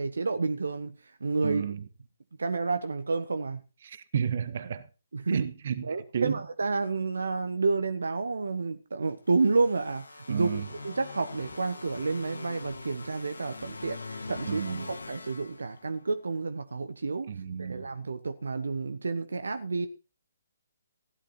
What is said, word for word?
chế độ bình thường, người Ừm. camera cho bằng cơm không à. Đấy, thế mà Kiểu người ta, a, đưa lên báo, ơ, t túm luôn là, à, dùng Ừm. sinh trắc học để qua cửa lên máy bay và kiểm tra giấy tờ thuận tiện, thậm chí còn Ừm. không phải sử dụng cả căn cước công dân hoặc là hộ chiếu để Ừm. làm thủ tục mà dùng trên cái app Vi